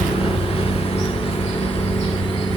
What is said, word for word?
(no speech)